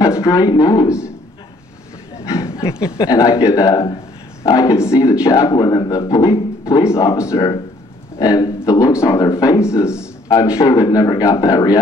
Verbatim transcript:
That's great news. And I could, uh, I could see the chaplain and the police, police officer and the looks on their faces. I'm sure they've never got that reaction.